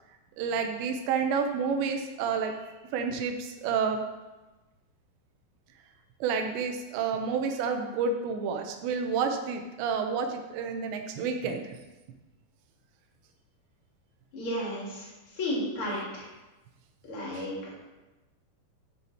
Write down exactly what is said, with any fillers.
Like these kind of movies, uh, like friendships, uh, like these uh, movies are good to watch. We'll watch it, uh, watch it in the next weekend. Yes, see, correct. Like